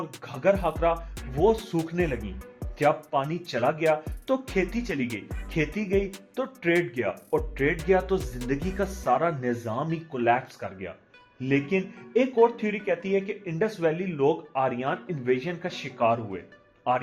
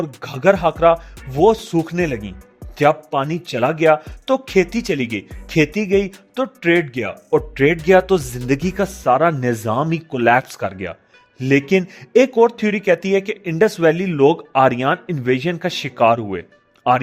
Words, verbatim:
और घाघर हाकरा वो सूखने लगी। जब पानी चला गया तो खेती चली गई, खेती गई तो ट्रेड गया, और ट्रेड गया तो जिंदगी का सारा निजाम ही कोलैप्स कर गया। लेकिन एक और थ्योरी कहती है कि इंडस वैली लोग आर्यन इन्वेजन का शिकार हुए।